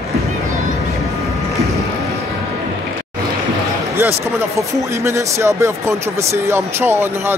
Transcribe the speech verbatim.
Yes, coming up for forty minutes here, a bit of controversy. Um, Charlton had